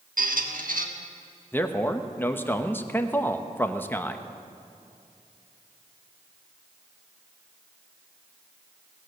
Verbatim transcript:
Therefore, no stones can fall from the sky.